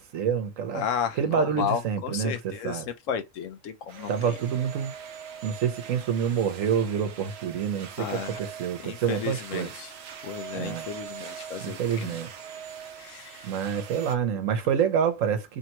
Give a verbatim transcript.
aconteceu, aquela, Ah, aquele barulho de normal, com sempre, né? Que você certeza, sabe. sempre vai ter, não tem como não Tava ter. tudo muito. Não sei se quem sumiu morreu, virou purpurina, não sei o que Ah, aconteceu. Aconteceu um montão de coisa. infelizmente. Pois é, É, infelizmente, fazer o quê? infelizmente. Mas sei lá, né? Mas foi legal, parece que